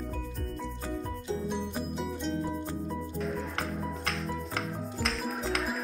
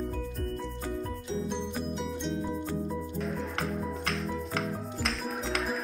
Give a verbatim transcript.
(no speech)